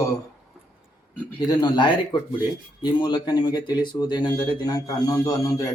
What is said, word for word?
ಇದನ್ನು ಲಾಯರಿಗೆ ಕೊಟ್ಬಿಡಿ. ಈ ಮೂಲಕ ನಿಮಗೆ ತಿಳಿಸುವುದೇನೆಂದರೆ ದಿನಾಂಕ ಹನ್ನೊಂದು ಹನ್ನೊಂದು